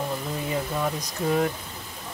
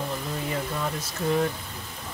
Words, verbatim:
Hallelujah. God is good.